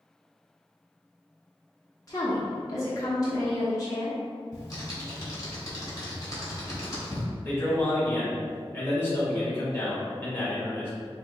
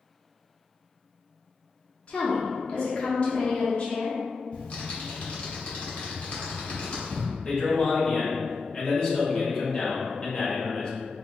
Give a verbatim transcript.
Tell me, does it come to any other chair? They drove on again, and then the snow began to come down, and that in earnest.